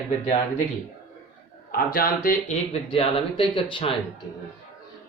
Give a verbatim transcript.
विद्यार्थी, देखिए आप जानते हैं एक विद्यालय में कई कक्षाएं होती हैं